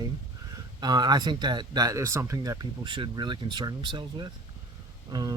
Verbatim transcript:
Uh, I think that that is something that people should really concern themselves with. Um,